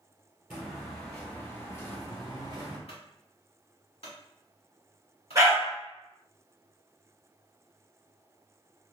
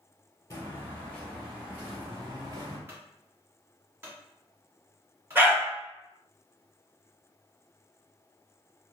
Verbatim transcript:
(no speech)